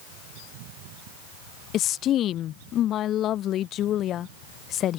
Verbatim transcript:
"Esteem, my lovely Julia," said